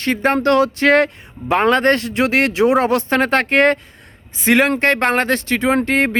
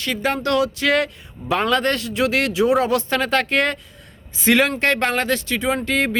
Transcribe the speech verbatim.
সিদ্ধান্ত হচ্ছে বাংলাদেশ যদি জোর অবস্থানে থাকে শ্রীলঙ্কায় বাংলাদেশ টি টোয়েন্টি